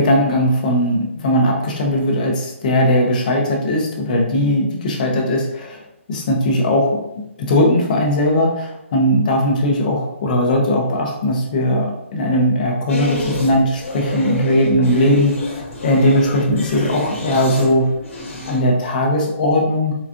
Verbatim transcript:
Gedankengang von, wenn man abgestempelt wird als der, der gescheitert ist oder die, die gescheitert ist, ist natürlich auch bedrückend für einen selber. Man darf natürlich auch oder sollte auch beachten, dass wir in einem eher konservativen Land sprechen und leben und leben. Äh, dementsprechend ist es auch eher so an der Tagesordnung.